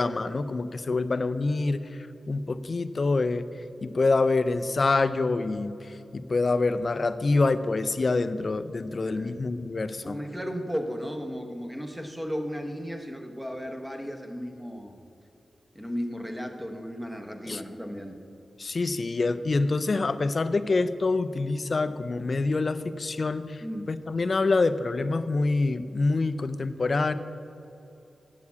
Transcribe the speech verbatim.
¿no? Como que se vuelvan a unir un poquito eh, y pueda haber ensayo y, y pueda haber narrativa y poesía dentro, dentro del mismo universo. Como mezclar un poco, ¿no? Como, como que no sea solo una línea, sino que pueda haber varias en un mismo, en un mismo relato, en una misma narrativa, ¿no? También. Sí, sí, y entonces a pesar de que esto utiliza como medio la ficción, pues también habla de problemas muy, muy contemporáneos